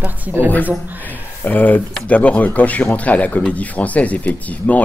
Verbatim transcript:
partie de oh. la maison. Euh, d'abord, quand je suis rentré à la Comédie Française, effectivement,